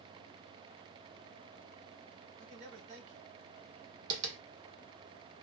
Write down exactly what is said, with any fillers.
I can never thank you.